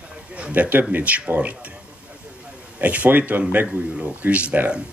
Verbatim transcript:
de több, mint sport. Egy folyton megújuló küzdelem.